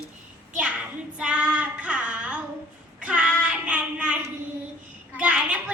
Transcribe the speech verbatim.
त्यांचा खाऊ खाणार नाही. गाणं